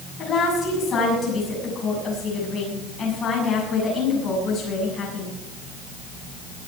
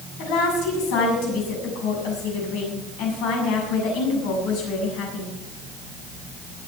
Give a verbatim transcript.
At last he decided to visit the court of Sigurd Ring and find out whether Ingeborg was really happy.